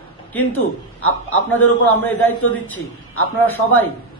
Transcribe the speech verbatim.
কিন্তু আপনাদের উপর আমরা এই দায়িত্ব দিচ্ছি, আপনারা সবাই